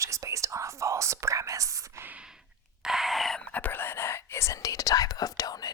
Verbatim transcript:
which is based on a false premise. Um, a berliner is indeed a type of donut